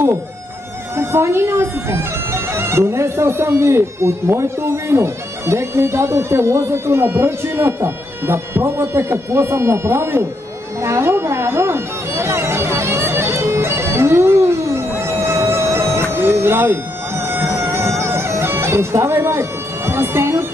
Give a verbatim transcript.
Какво ни носите? Донесъл съм ви от моето вино. Дек ми дадохте лозето на бръчината. Да пробвате какво съм направил. Браво, браво! И здрави! Прощавай, майко! Простено.